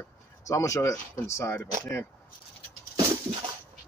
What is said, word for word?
So I'm gonna show that from the side if I can.